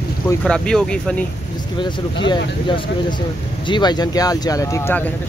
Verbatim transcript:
कोई ख़राबी होगी फ़नी जिसकी वजह से रुकी है या उसकी वजह से। जी भाईजान क्या हाल चाल है, ठीक ठाक है?